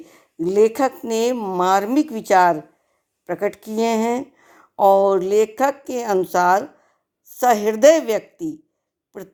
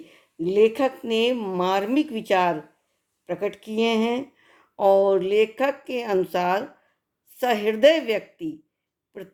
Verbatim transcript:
लेखक ने मार्मिक विचार प्रकट किए हैं और लेखक के अनुसार सहृदय व्यक्ति